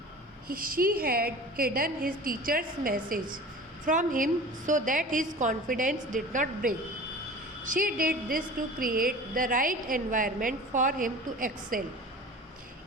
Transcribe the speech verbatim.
She had hidden his teacher's message from him so that his confidence did not break. She did this to create the right environment for him to excel.